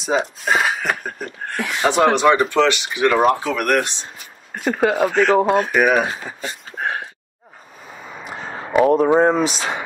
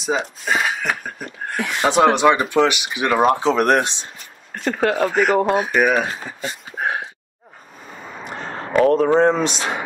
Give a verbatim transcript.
Set. That's why it was hard to push, because it had a rock over this. A big old hump. Yeah. All the rims